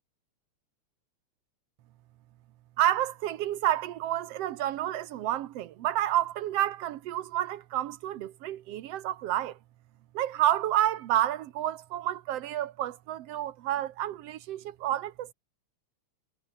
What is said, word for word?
I was thinking setting goals in a general is one thing, but I often get confused when it comes to different areas of life. Like, how do I balance goals for my career, personal growth, health, and relationship all at the